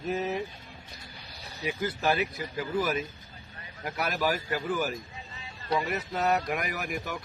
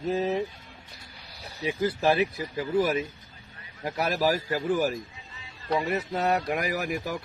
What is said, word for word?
જે એકવીસ તારીખ છે ફેબ્રુઆરી અને કાલે બાવીસ ફેબ્રુઆરી કોંગ્રેસના ઘણા એવા નેતાઓ